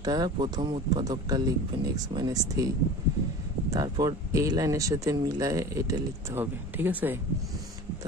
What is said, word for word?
প্রথম উৎপাদকটা লিখবেন x minus three, তারপর এই লাইনের সাথে মিলায়ে এটা লিখতে হবে, ঠিক আছে।